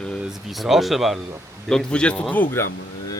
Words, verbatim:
z Wisły. Proszę bardzo. Do dwudziestu dwóch gram.